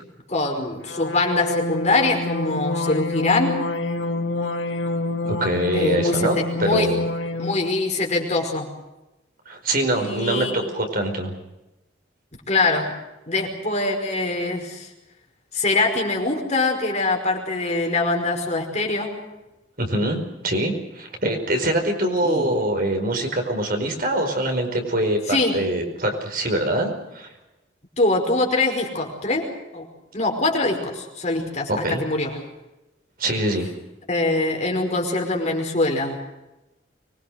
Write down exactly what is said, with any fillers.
con sus bandas secundarias como Serú Girán, Ok, eh, muy, eso no, sete- muy, pero muy setentoso. sí, no, no me tocó Y tanto. claro, después Cerati me gusta, que era parte de la banda Soda Stereo. Ujú, sí. Eh, ¿te- ¿Cerati tuvo Y eh, música como solista o solamente fue parte, sí, parte? Sí, ¿verdad? tuvo, tuvo tres discos, ¿tres? Oh, no, cuatro discos solistas Ok. hasta que murió. Sí, sí, sí. Eh, en un concierto en Venezuela.